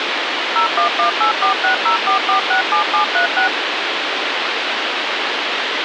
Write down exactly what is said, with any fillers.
(no speech)